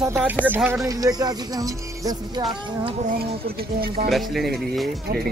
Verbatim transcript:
आ चुके भागने लेके आ चुके हम दस रुपये आपके यहाँ पर हम होकर के ब्रश लेने के लिए।